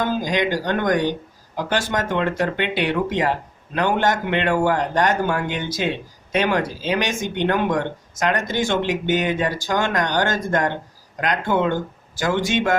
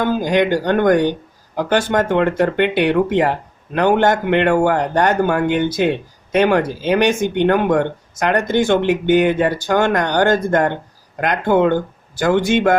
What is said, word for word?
હેડ અન્વયે અકસ્માત વળતર પેટે રૂપિયા નવ લાખ મેળવવા દાદ માંગેલ છે તેમજ એમએસીપી નંબર સાડત્રીસ ઓબ્લિક બે હજાર છના અરજદાર રાઠોડ જવજીબા